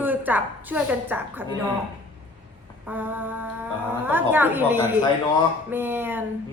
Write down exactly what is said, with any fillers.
คือจับช่วยกันจับค่ะพี่น้องป้ายาวอีหลีแมน